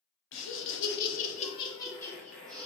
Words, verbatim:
(no speech)